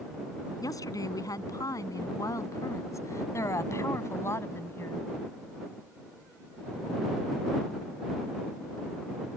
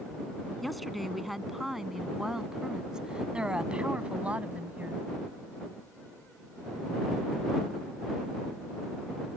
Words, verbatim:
Yesterday we had pie made with wild currants. There are a powerful lot of them here.